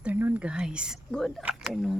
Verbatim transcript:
Afternoon guys, good afternoon.